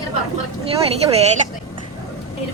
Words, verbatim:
അയ്യോ എനിക്ക് വേല